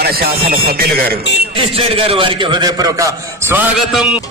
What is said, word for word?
మన శాసన సభ్యులు గారు మేజిస్ట్రేట్ గారు వారికి హృదయపూర్వక స్వాగతం.